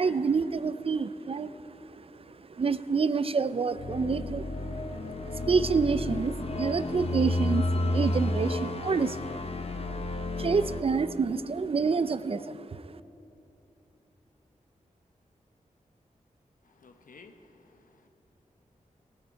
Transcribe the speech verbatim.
right beneath our feet, right? Mes- We measure worth only through speech in nations, never through patience, age generation, or discipline. Traits plants master millions of years ago. Okay.